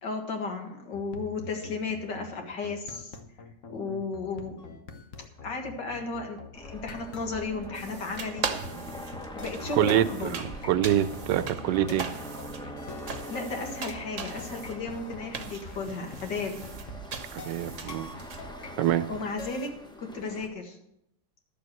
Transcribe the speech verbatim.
آه طبعًا، وتسليمات بقى في أبحاث و عارف بقى اللي هو ام امتحانات نظري وامتحانات عملي، بقت شغل كلية أكبر. كلية كانت كلية ايه؟ لأ ده أسهل حاجة، أسهل كلية ممكن أي حد يدخلها، آداب، كلية مم. تمام. ومع ذلك كنت باذاكر.